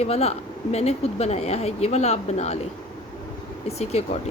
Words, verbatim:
ये वाला मैंने खुद बनाया है, ये वाला आप बना लें इसी के अकॉर्डिंग।